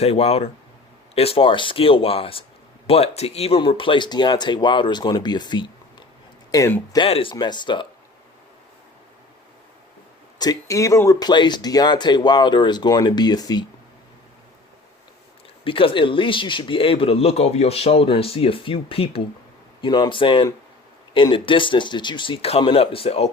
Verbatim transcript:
Deontay Wilder, as far as skill-wise. But to even replace Deontay Wilder is going to be a feat. And that is messed up. To even replace Deontay Wilder is going to be a feat. Because at least you should be able to look over your shoulder and see a few people, you know what I'm saying, in the distance that you see coming up and say, okay,